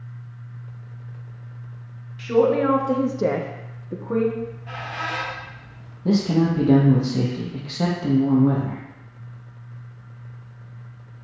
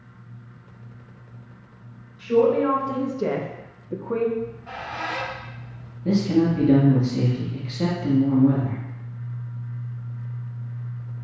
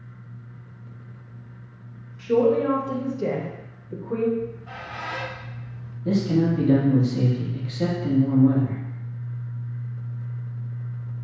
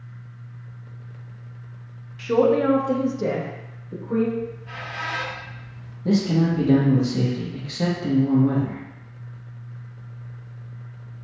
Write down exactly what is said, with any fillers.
Shortly after his death, the Queen... This cannot be done with safety except in warm weather.